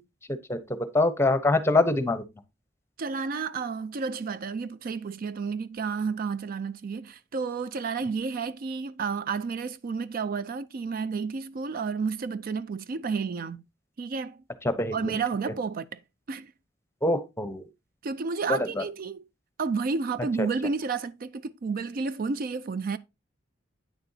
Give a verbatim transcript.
अच्छा अच्छा, तो बताओ क्या कहाँ चला दो दिमाग अपना। चलाना अ, चलो अच्छी बात है, ये सही पूछ लिया तुमने कि क्या कहाँ चलाना चाहिए। तो चलाना ये है कि अ, आज मेरे स्कूल में क्या हुआ था कि मैं गई थी स्कूल और मुझसे बच्चों ने पूछ ली पहेलियाँ। ठीक है। अच्छा, और पहेलियाँ, मेरा हो ठीक गया है। पोपट। ओहो। क्योंकि मुझे गलत आती नहीं बात। थी। अब वही वहां पे अच्छा गूगल भी अच्छा। नहीं चला सकते क्योंकि गूगल के लिए फोन चाहिए, फोन है